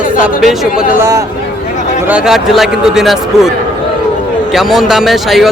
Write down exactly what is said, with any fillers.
ছাব্বিশ উপজেলা ঘোড়াঘাট জেলা কিন্তু দিনাজপুর। কেমন দামে শাহিওয়াল